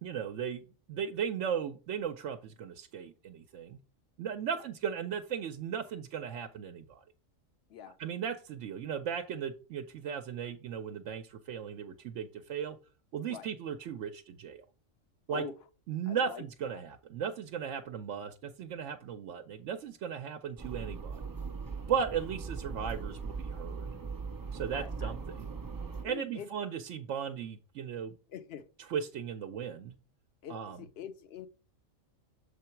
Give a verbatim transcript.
you know, they they they know they know Trump is going to skate anything. No, nothing's going to, and the thing is, nothing's going to happen to anybody. Yeah. I mean, that's the deal. You know, back in the you know two thousand eight, you know, when the banks were failing, they were too big to fail. Well, these right. people are too rich to jail. Like, Ooh, nothing's like going to happen. Nothing's going to happen to Musk. Nothing's going to happen to Lutnick. Nothing's going to happen to anybody. But at least the survivors will be heard. So that's something. And it'd be it, fun to see Bondi, you know, twisting in the wind. It's, um, it's in,